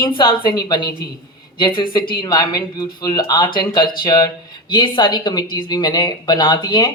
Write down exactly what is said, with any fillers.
तीन साल से नहीं बनी थी, जैसे city, environment, beautiful, art and culture, ये सारी कमिटीज़ भी मैंने बना दी हैं।